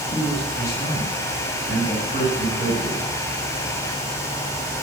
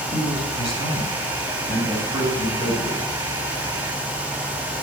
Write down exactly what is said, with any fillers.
Who is this man? And the first people